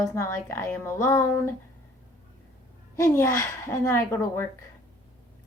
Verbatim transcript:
It's not like I am alone. And yeah, and then I go to work